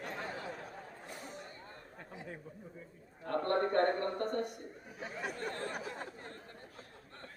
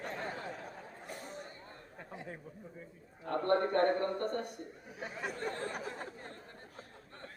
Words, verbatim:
आपला बी कार्यक्रम तसाच